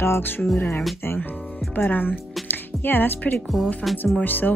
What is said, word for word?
dog's food and everything. But um yeah, that's pretty cool. Found some more silver.